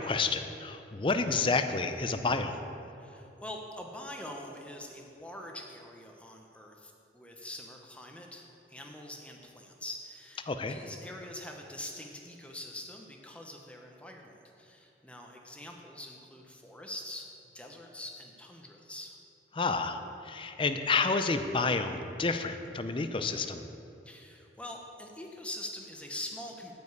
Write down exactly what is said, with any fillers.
question. What exactly is a biome? Well, a biome is a large area on Earth with similar climate, animals, and plants. Okay. These areas have a distinct ecosystem because of their environment. Now, examples include forests, deserts, and tundras. Ah, and how is a biome different from an ecosystem? Well, an ecosystem is a small com-